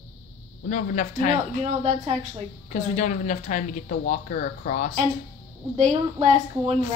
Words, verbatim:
We don't have enough time. You know, you know that's actually... Because we don't have enough time to get the walker across. And they don't last one round.